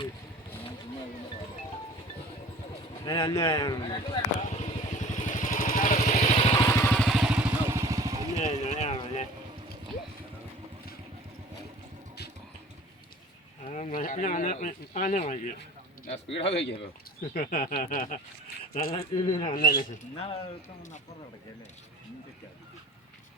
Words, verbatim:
സ്പീഡാ